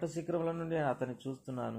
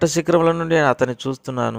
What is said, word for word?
శిఖరముల నుండి అతన్ని చూస్తున్నాను.